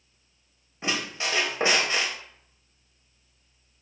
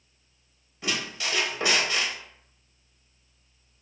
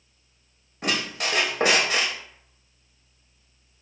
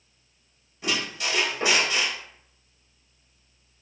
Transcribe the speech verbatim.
(no speech)